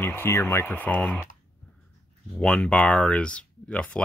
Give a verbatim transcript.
You key your microphone, one bar is a flat